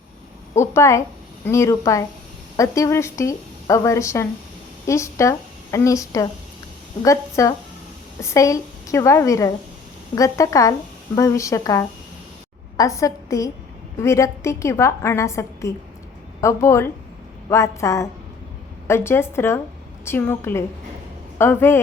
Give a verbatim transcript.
उपाय निरुपाय. अतिवृष्टी अवर्षण, इष्ट अनिष्ट, गच्च सैल किंवा विरळ, गतकाल भविष्यकाळ, आसक्ती विरक्ती किंवा अनासक्ती, अबोल वाचाळ, अजस्र चिमुकले, अभे